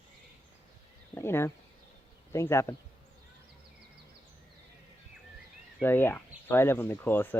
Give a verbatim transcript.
But, you know, things happen. So yeah, so I live on the Corso.